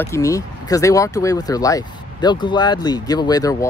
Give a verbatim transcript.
Lucky me, because they walked away with their life. They'll gladly give away their wallet